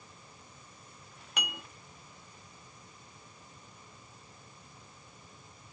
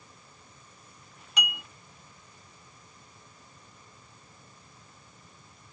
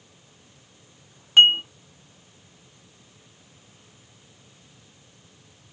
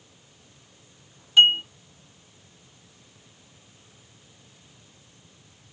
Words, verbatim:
(no speech)